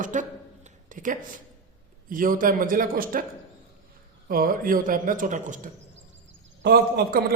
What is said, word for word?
कोष्टक, ठीक है। ये होता है मंजिला कोष्टक और ये होता है अपना छोटा कोष्टक। ऑफ ऑफ का मतलब